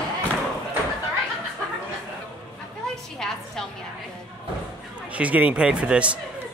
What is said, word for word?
I feel like she has to tell me I'm good. She's getting paid for this.